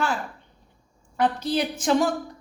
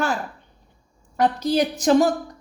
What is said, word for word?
आपकी ये चमक